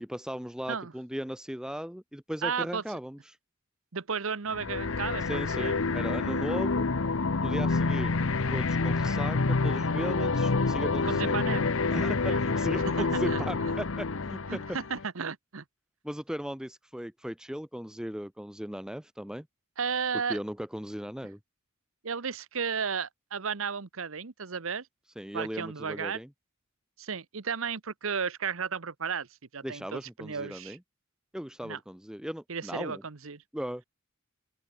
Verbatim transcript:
E passávamos lá não. tipo um dia na cidade e depois é ah, que arrancávamos. Depois do ano novo é que arrancava? Sim, sim. Era ano novo, no dia a seguir, todos com ressaca, todos bêbados, siga conduzir. Siga conduzir para Mas o teu irmão disse que foi, que foi chill conduzir, conduzir na neve também? Uh... Porque eu nunca conduzi na neve. Ele disse que abanava um bocadinho, estás a ver? Sim, ele ia muito devagar. Sim, e também porque os carros já estão preparados. Tipo, já Deixavas-me conduzir a mim? Eu gostava não. de conduzir. Eu não... Queria ser não. eu a conduzir. Não.